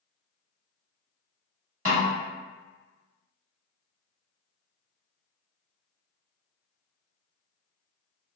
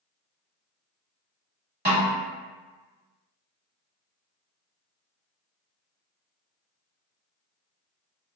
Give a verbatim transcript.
(no speech)